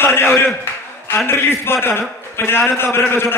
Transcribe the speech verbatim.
പറഞ്ഞ ഒരു അൺറിലീസ് പാട്ടാണ്. അപ്പൊ ഞാനും തമിഴ് വെച്ചോണ്ട്